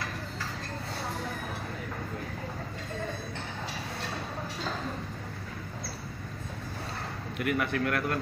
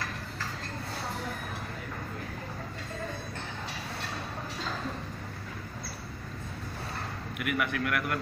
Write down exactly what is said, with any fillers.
Jadi nasi merah itu kan